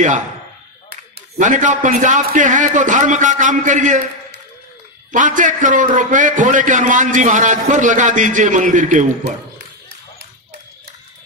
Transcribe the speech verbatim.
मैंने कहा पंजाब के हैं तो धर्म का काम करिए, पांच एक करोड़ रुपए थोड़े के हनुमान जी महाराज पर लगा दीजिए मंदिर के ऊपर।